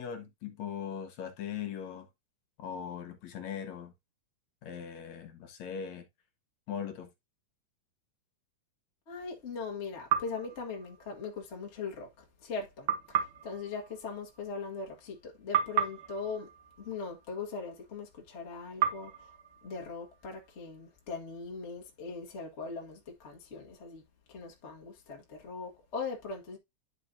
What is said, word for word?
tipo Soda Stereo o Los Prisioneros, eh, no sé, Molotov. Ay, no, mira, pues a mí también me, enca- me gusta mucho el rock, ¿cierto? Entonces ya que estamos pues hablando de rockcito, de pronto no te gustaría así como escuchar algo de rock para que te animes, eh, si algo hablamos de canciones así que nos puedan gustar de rock, o de pronto